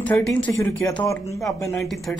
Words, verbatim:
thirteen से शुरू किया था और अब मैं नाइनटीन थर्टी